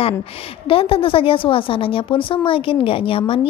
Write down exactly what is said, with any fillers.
Dan tentu saja suasananya pun semakin gak nyaman